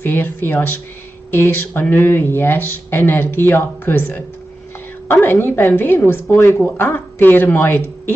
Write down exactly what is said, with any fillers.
férfias és a nőies energia között. Amennyiben Vénusz bolygó áttér majd